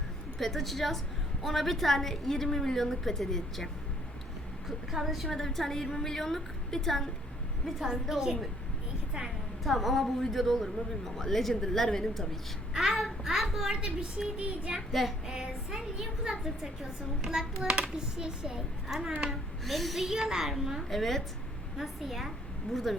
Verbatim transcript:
pet açacağız. Ona bir tane yirmi milyonluk pet hediye edeceğim. Kardeşime de bir tane yirmi milyonluk, bir tane bir tane de on milyon. İki tane. Tamam ama bu videoda olur mu bilmem ama Legendary'ler benim tabii ki. Abi, abi bu arada bir şey diyeceğim. De. Ee, sen niye kulaklık takıyorsun? Kulaklık bir şey şey. Ana, beni duyuyorlar mı? Evet. Nasıl ya? Burada